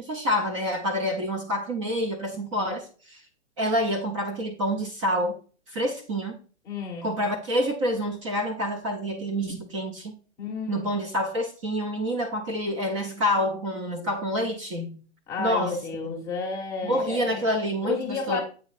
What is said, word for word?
fechava, né? A padaria abria umas quatro e meia para cinco horas. Ela ia, comprava aquele pão de sal fresquinho, hum. comprava queijo e presunto, chegava em casa, fazia aquele misto quente hum. no pão de sal fresquinho, menina com aquele é, Nescau, com, Nescau com leite. Ai, nossa, meu Deus, é... morria naquilo ali, muito gostoso.